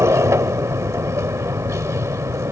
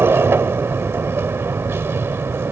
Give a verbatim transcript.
(no speech)